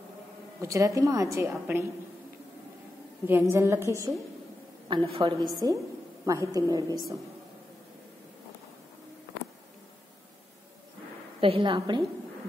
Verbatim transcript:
ગુજરાતીમાં આજે આપણે વ્યંજન લખીશું અને ફળ વિશે માહિતી મેળવીશું. પહેલા આપણે